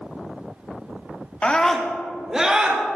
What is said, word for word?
(no speech)